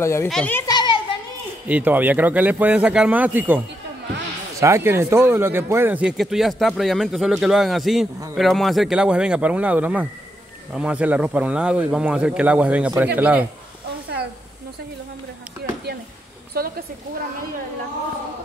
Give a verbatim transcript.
haya visto. Elizabeth, vení. Y todavía creo que le pueden sacar más, chicos. Sáquenle todo lo que pueden. Si es que esto ya está previamente, solo que lo hagan así. Pero vamos a hacer que el agua se venga para un lado nomás. Vamos a hacer el arroz para un lado y vamos a hacer que el agua se venga para este lado. O sea, no sé si los hombres así lo entienden. Solo que se cubra medio de la